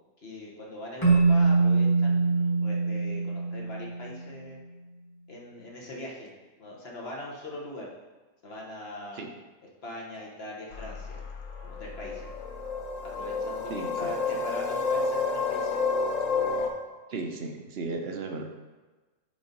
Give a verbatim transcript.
que cuando van a Europa aprovechan pues de conocer varios países en, en ese viaje. No, o sea, no van a un solo lugar. Se van a Sí, España, Italia, Francia, como tres países, aprovechando sí, que está, que es barato moverse entre los países. sí, sí, sí, eso es verdad.